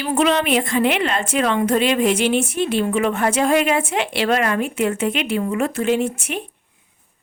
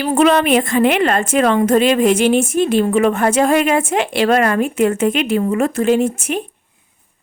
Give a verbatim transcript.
ডিমগুলো আমি এখানে লালচে রং ধরিয়ে ভেজে নিয়েছি। ডিমগুলো ভাজা হয়ে গেছে। এবার আমি তেল থেকে ডিমগুলো তুলে নিচ্ছি।